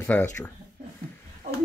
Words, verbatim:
faster.